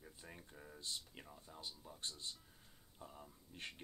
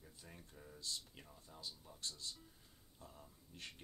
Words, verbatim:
good thing, because, you know, a thousand bucks is, um, you should get